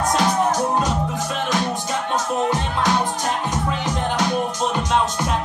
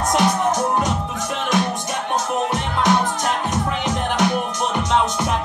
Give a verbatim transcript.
Hold up the federals, got my phone in my house tap, praying that I fall for the mouse trap.